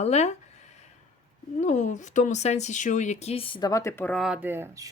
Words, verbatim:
Але, ну, в тому сенсі, що якісь давати поради,